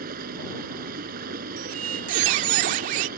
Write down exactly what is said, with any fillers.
(no speech)